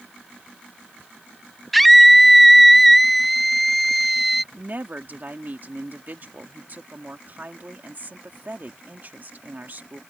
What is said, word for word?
Never did I meet an individual who took a more kindly and sympathetic interest in our school